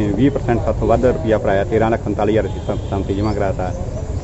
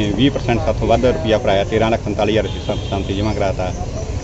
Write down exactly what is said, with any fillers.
ਵੀਹ ਪਰਸੈਂਟ ਸਾਥੋਂ ਵੱਧ ਰੁਪਇਆ ਭਰਾਇਆ, ਤੇਰਾਂ ਲੱਖ ਪੰਤਾਲੀ ਹਜ਼ਾਰ ਫੀਸਾਂ ਫੀਸਾਂ ਜਮ੍ਹਾਂ ਕਰਾਤਾ।